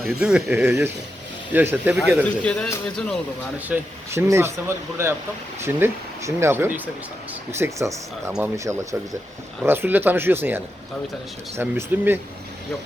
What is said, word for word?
Değil mi? Yaşa. Yaşa. Tebrik yani ederim. Türkiye'de mezun oldum. Yani şey. Şimdi lisansımı burada yaptım. Şimdi? Şimdi ne yapıyorsun? Şimdi yüksek lisans. Yüksek lisans. Evet. Tamam inşallah çok güzel. Yani. Resul'le tanışıyorsun yani. Tabii tanışıyorsun. Sen Müslüm mi? Yok